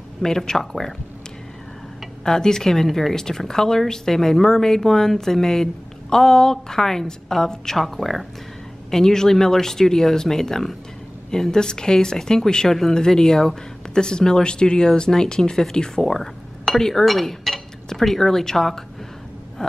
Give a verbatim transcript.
made of chalkware. Uh, these came in various different colors. They made mermaid ones. They made all kinds of chalkware. And usually Miller Studios made them. In this case, I think we showed it in the video, but this is Miller Studios nineteen fifty-four. Pretty early. It's a pretty early chalk. Uh,